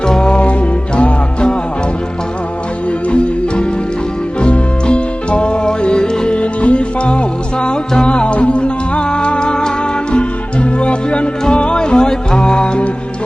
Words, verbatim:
ต้องจากเจ้าไปคอยนี้เฝ้าสาวเจ้าอยู่นานเพื่อเพื่อนคอยลอยผ่าน